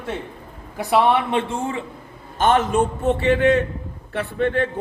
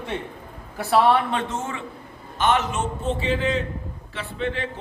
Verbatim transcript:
किसान मजदूर आ लोपोके दे कस्बे दे